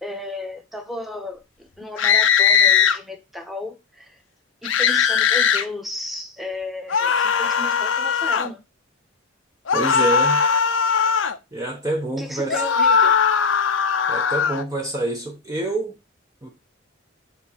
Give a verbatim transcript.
é, tava numa maratona aí de metal e pensando, meu Deus, é, que coisa metal que eu tô falando. Pois é. É até bom que conversar. Que é até bom conversar isso. Eu